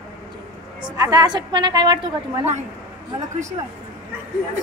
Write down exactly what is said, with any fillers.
आता अशक्तपणा काय वाटतो का तुम्हाला? नाही, मला खुशी वाटते.